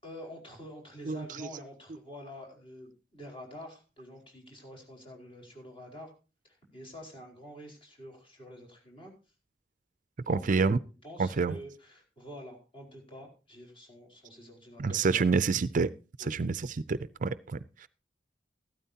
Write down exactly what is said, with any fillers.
euh, entre, entre les Entre agents et les- entre voilà, euh, des radars, des gens qui, qui sont responsables sur le radar. Et ça, c'est un grand risque sur, sur les êtres humains. Je Donc, je confirme, pense confirme. que voilà, on ne peut pas vivre sans, sans ces ordinateurs C'est une nécessaires. nécessité. C'est une nécessité. Ouais, ouais.